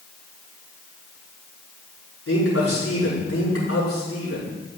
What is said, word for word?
Think of Stephen. Think of Stephen.